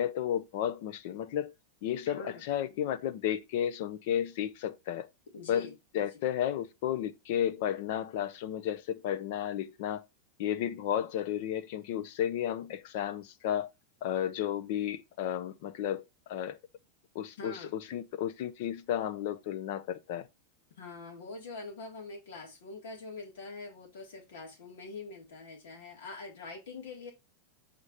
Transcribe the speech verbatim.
है तो वो बहुत मुश्किल मतलब ये सब हाँ, अच्छा है कि मतलब देख के, सुन के सीख सकता है। पर जी, जी। जैसे है उसको लिख के पढ़ना, क्लासरूम में जैसे पढ़ना, लिखना, ये भी बहुत ज़रूरी है क्योंकि उससे ही हम एग्ज़ाम्स का अ, जो भी अ, मतलब अ, उस उस हाँ। उसी उसी चीज़ का हम लोग तुलना करता है। हाँ, वो जो अनुभव हमें क्लासरूम का जो मिलता है, वो तो सिर्फ़ क्लासरूम में ही मिलता है, चाहे अ, राइटिंग के लिए